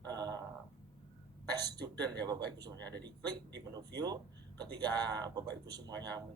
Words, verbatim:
uh, test student ya Bapak Ibu semuanya. Ada di klik di menu view, ketika Bapak Ibu semuanya